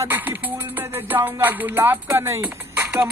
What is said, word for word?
की फूल में दे जाऊंगा गुलाब का नहीं।